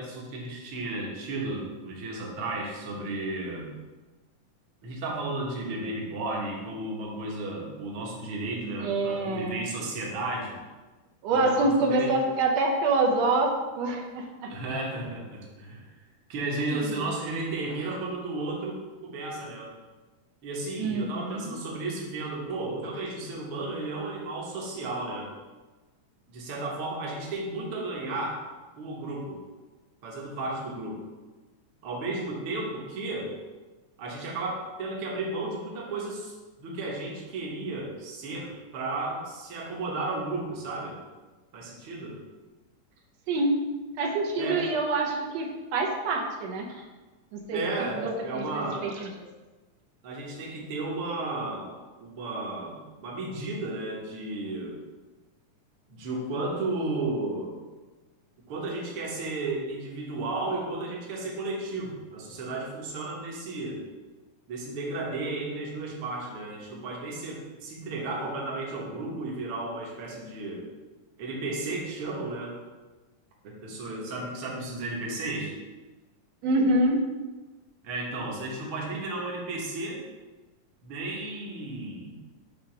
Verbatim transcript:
assunto que a gente tinha tido uns dias atrás sobre. A gente estava falando de bebê reborn como uma coisa, o nosso direito, né, para viver em É, sociedade. o assunto começou a ficar até filosófico. Que a gente, se o nosso direito termina quando do outro começa, né? E assim, eu tava Uhum. pensando sobre isso e vendo, pô, realmente o ser humano ele é um animal social, né? De certa forma, a gente tem muito a ganhar com o grupo, fazendo parte do grupo. Ao mesmo tempo que a gente acaba tendo que abrir mão de muita coisa do que a gente queria ser para se acomodar ao grupo, sabe? Faz sentido? Sim, faz sentido e É, eu acho que faz parte, né? Não sei o que é, você é pensa a respeito uma. disso. A gente tem que ter uma, uma, uma medida, né, de, de o quanto, o quanto a gente quer ser individual e o quanto a gente quer ser coletivo. A sociedade funciona nesse, nesse degradê entre as duas partes, né? A gente não pode nem se, se entregar completamente ao grupo e virar uma espécie de N P C que chamam, né? As pessoas, sabe, sabe o que são os N P Cs? Uhum. É, então, a gente não pode nem virar um N P C, nem,